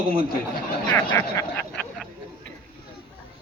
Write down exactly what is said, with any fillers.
म्हणतोय